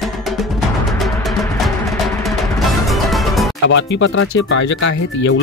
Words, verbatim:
या बातमीपत्राचे प्रायोजक आहेत येवला